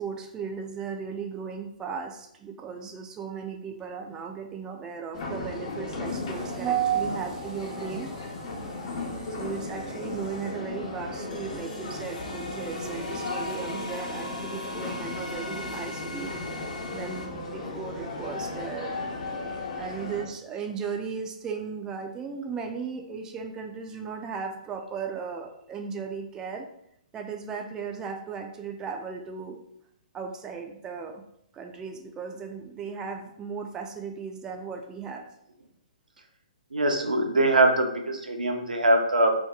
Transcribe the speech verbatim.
sports field is uh, really growing fast because uh, so many people are now getting aware of the benefits that sports can actually have to your brain. So it's actually growing at a very fast speed, like you said, concerts and stadiums, they are actually growing at a very high speed than before it was there. And this injuries thing, I think many Asian countries do not have proper uh, injury care. That is why players have to actually travel to outside the countries because then they have more facilities than what we have. Yes, they have the biggest stadium. They have the